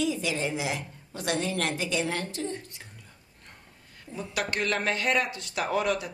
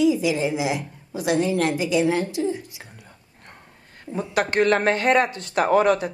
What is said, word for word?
Kiitelemme, mutta minä tekemään työtä. Mutta kyllä me herätystä odotetaan.